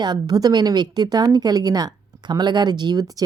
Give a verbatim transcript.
అద్భుతమైన వ్యక్తిత్వాన్ని కలిగిన కమల గారి జీవిత